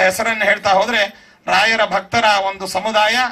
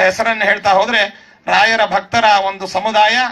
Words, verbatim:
ಹೆಸರನ್ನು ಹೇಳ್ತಾ ಹೋದ್ರೆ ರಾಯರ ಭಕ್ತರ ಒಂದು ಸಮುದಾಯ